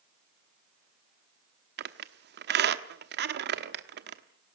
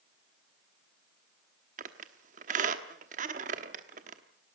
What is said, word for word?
(no speech)